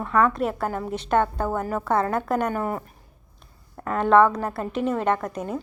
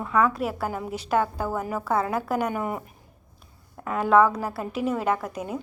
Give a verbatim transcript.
ಹಾಕ್ರಿ ಅಕ್ಕ, ನಮ್ಗೆ ಇಷ್ಟ ಆಗ್ತಾವೆ ಅನ್ನೋ ಕಾರಣಕ್ಕೆ ನಾನು ಲಾಗ್ನ ಕಂಟಿನ್ಯೂ ಇಡಾಕತ್ತೀನಿ.